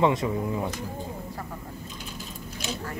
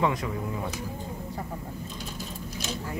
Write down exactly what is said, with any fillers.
방식으로 이용하시면 돼요. 잠깐만. 아,